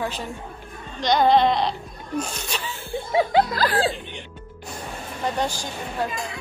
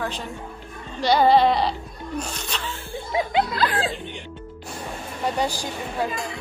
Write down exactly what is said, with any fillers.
Impression. My best sheep impression.